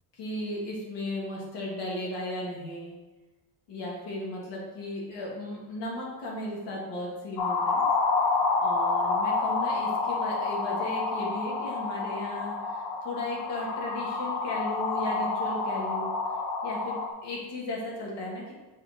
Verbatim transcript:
कि इसमें मस्टर्ड डलेगा या नहीं, या फिर मतलब कि अ, म नमक का मेरे साथ बहुत सीन होता है। और मैं कहूँ ना, इसके व ए, वजह एक ये भी है कि हमारे यहाँ थोड़ा एक ट्रेडिशन कह लो या रिचुअल कह लो, या फिर एक चीज़ ऐसा चलता है ना कि